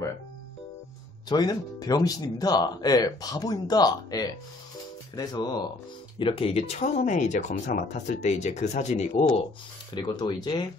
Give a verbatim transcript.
저희는 병신입니다. 예, 바보입니다. 예. 그래서 이렇게 이게 처음에 이제 검사 맡았을 때 이제 그 사진이고, 그리고 또 이제